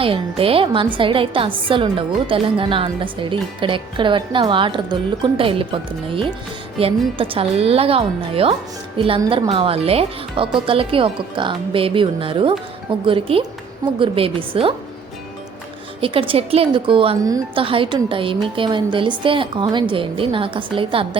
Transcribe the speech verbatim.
అంటే మన సైడ్ అయితే అస్సలు ఉండవు. తెలంగాణ ఆంధ్ర సైడ్ ఇక్కడ ఎక్కడ పట్టినా వాటర్ దొల్లుకుంటూ వెళ్ళిపోతున్నాయి. ఎంత చల్లగా ఉన్నాయో. వీళ్ళందరూ మా వాళ్ళే. ఒక్కొక్కరికి ఒక్కొక్క బేబీ ఉన్నారు. ముగ్గురికి ముగ్గురు బేబీస్. ఇక్కడ చెట్లు ఎందుకు అంత హైట్ ఉంటాయి మీకేమైనా తెలిస్తే కామెంట్ చేయండి. నాకు అసలు అయితే అర్థం